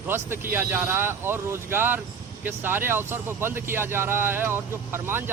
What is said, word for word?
ध्वस्त किया जा रहा है और रोजगार के सारे अवसर को बंद किया जा रहा है और जो फरमान